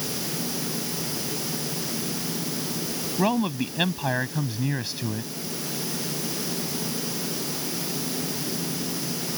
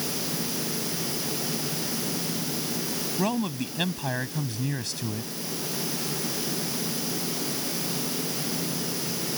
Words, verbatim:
Rome of the Empire comes nearest to it.